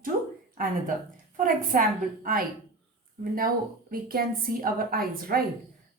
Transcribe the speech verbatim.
to another. For example, eye. Now we can see our eyes, right?